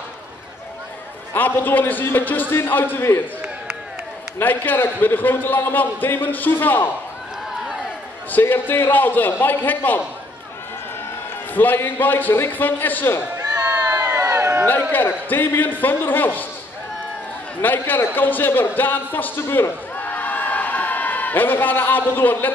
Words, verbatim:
Apeldoorn is hier met Justin uit de Weert. Nijkerk met de grote lange man, Damon Souval. C R T Raalte, Mike Hekman. Flying Bikes, Rick van Essen. Nijkerk, Damien van der Horst. Nijkerk, kanshebber, Daan Vastenburg. En we gaan naar Apeldoorn.